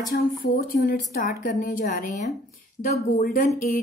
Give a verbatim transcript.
आज हम fourth unit start करने जा रहे हैं, द गोल्डन एज